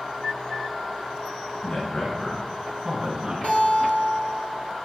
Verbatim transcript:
That driver all the time.